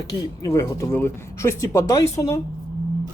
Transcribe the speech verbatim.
Такий виготовили. Щось типа Дайсона.